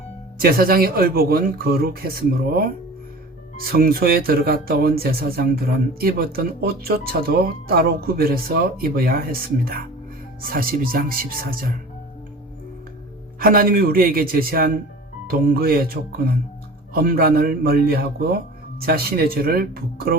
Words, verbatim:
제사장의 의복은 거룩했으므로 성소에 들어갔다 온 제사장들은 입었던 옷조차도 따로 구별해서 입어야 했습니다. 사십이 장 십사 절. 하나님이 우리에게 제시한 동거의 조건은 엄란을 멀리하고 자신의 죄를 부끄러워